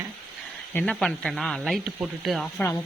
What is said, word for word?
என்ன பண்ணிட்டேன்னா லைட்டு போட்டுட்டு ஆஃப் பண்ணாமல்